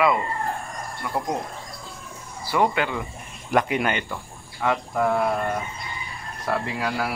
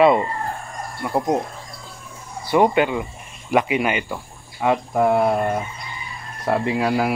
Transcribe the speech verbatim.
Oh, naku po. Super laki na ito. At uh, sabi nga ng